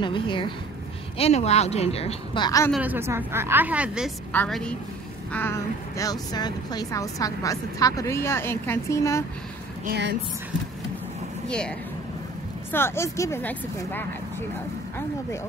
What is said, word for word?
over here, and the wild ginger. But I don't know those restaurants. I had this already. Um, Del Sur, the place I was talking about. It's a taqueria and cantina, and yeah. So it's giving Mexican vibes, you know. I don't know if they open.